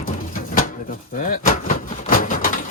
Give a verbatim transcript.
Le caffè.